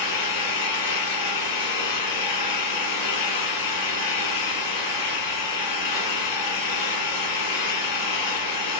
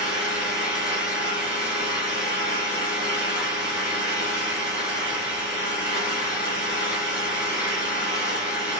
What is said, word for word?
(no speech)